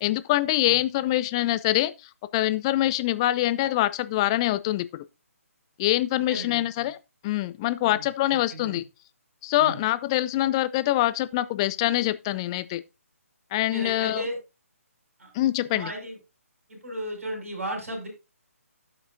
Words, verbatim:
ఎందుకు అంటే ఏ ఇన్ఫర్మేషన్ అయినా సరే, ఒక ఇన్ఫర్మేషన్ ఇవ్వాలి అంటే అది వాట్సాప్ ద్వారానే అవుతుందిప్పుడు. ఏ ఇన్ఫర్మేషన్ కరెక్టే. అయినా సరే హ్మ్. మనకు హ్మ్. వాట్సాప్‌లోనే వస్తుంది. ఎగ్జాక్ట్‌లీ. సో, హ్మ్. నాకు తెలిసినంత వరకైతే వాట్సాప్ నాకు బెస్ట్ అనే జెప్తా నేనైతే. అండ్ అయితే అయితే ఆహ్, హ్మ్. చెప్పండి. అది ఇప్పుడు చూడండి ఈ వాట్సాప్‌ది